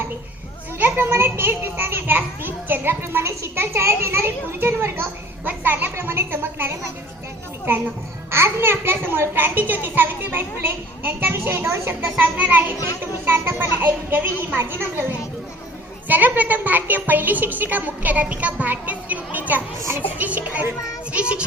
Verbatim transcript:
सूर्याप्रमाणे तेज दिसणारे व्यासपीठ, चंद्राप्रमाणे शीतल छाया देणारे गुरुजन वर्ग व चांदण्याप्रमाणे चमकणारे माझे विद्यार्थी मित्रांनो, आज मी आपल्या समोर क्रांतीज्योती सावित्रीबाई फुले यांच्याविषयी दोन शब्द सांगणार आहे, ते तुम्ही शांतपणे ऐकून घ्यावी ही माझी नम्र विनंती. सर्वप्रथम भारतीय पहिली शिक्षिका, मुख्याध्यापिका, भारतीय स्त्री मुक्तीच्या आणि स्त्री शिक्षण स्त्री शिक्षण